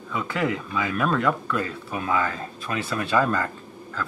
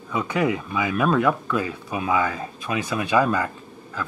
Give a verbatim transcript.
Okay, my memory upgrade for my twenty-seven inch iMac have